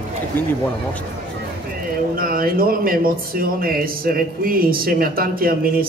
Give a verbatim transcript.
E quindi buona mostra. È una enorme emozione essere qui insieme a tanti amministratori